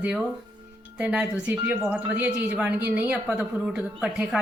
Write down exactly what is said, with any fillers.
ਦਿਓ ਤੇ ਨਾ ਤੁਸੀਂ ਪੀਓ। ਬਹੁਤ ਵਧੀਆ ਚੀਜ਼ ਬਣ ਗਈ। ਨਹੀਂ ਆਪਾਂ ਤਾਂ ਫਰੂਟ ਇਕੱਠੇ ਖਾ